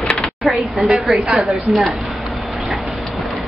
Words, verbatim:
Trace and decrease so there's none.